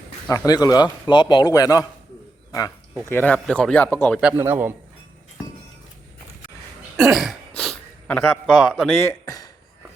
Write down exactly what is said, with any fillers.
อ่ะอันนี้ก็เหลือรอปอกลูกแหวนเนาะอ่ะโอเคนะครับเดี๋ยวขออนุญาตประกอบอีกแป๊บนึงนะครับผม อันนะครับก็ตอนนี้